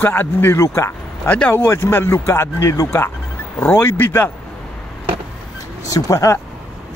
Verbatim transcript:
ابن لوكا، هذا هو اسم لوكا ابن لوكا، روي بدا سفهاء